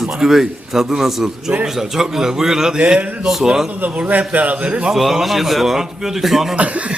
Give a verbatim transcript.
Sıtkı Bey, tadı nasıl? Çok Ve güzel, çok güzel. Buyurun hadi. Değerli dostlarımız da burada hep beraberiz. Soğan, soğan, soğan. Antibiyotik soğan.